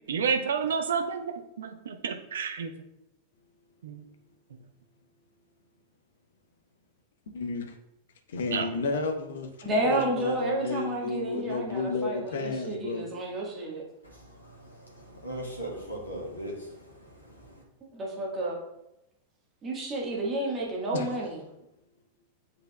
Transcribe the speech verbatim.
You ain't telling them something? No. Damn, Joe, every time I get in here, I gotta fight with these shit eaters on your shit. Oh, shut the fuck up, bitch. Shut the fuck up. You shit eater, you ain't making no money.